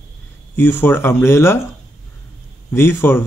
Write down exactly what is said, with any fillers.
U for umbrella, V for